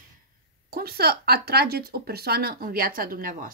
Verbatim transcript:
Cum să atrageți o persoană în viața dumneavoastră?